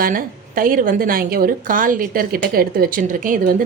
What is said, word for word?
தயிர் வந்து நான் இங்கே ஒரு கால் லிட்டர் கிட்டக்க எடுத்து வச்சுட்டுருக்கேன். இது வந்து